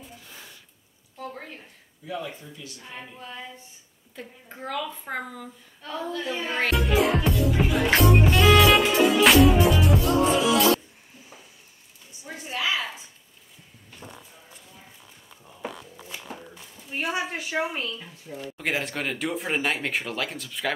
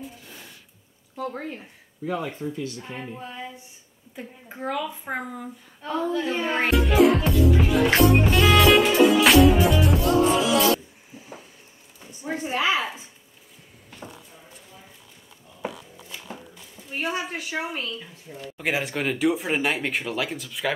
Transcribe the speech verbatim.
What were you? We got like three pieces of candy. I was the girl from oh, the yeah. Ring. Yeah. Where's it at? Well, you'll have to show me. Okay, that is going to do it for tonight. Make sure to like and subscribe.